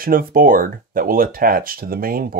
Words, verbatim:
of board that will attach to the main board.